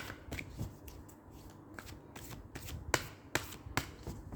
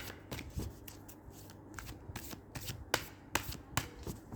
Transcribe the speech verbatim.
(no speech)